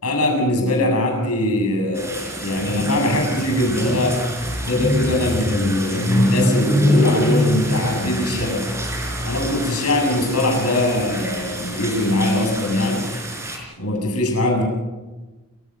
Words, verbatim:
انا بالنسبه لي انا عندي آه، يعني انا بعمل حاجات كتير جدا. انا تقدر تقول انا من الناس اللي بتقول عليهم متعدد الشغف. انا ما كنتش يعني المصطلح ده بيفرق معايا اصلا يعني، وما بتفرقش معايا